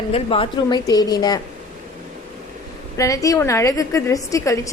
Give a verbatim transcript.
கண்கள் பாத்ரூமை தேடின. பிரணதி, உன் அழகுக்கு திருஷ்டி கழிச்சு